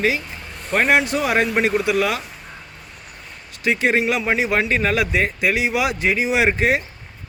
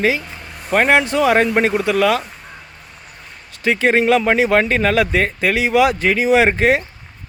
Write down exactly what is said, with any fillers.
ஃபைனான்ஸும் arrange பண்ணி கொடுத்துடலாம். ஸ்டிக்கரிங்லாம் பண்ணி வண்டி நல்லா தெ தெளிவாக ஜெனிவாக இருக்குது.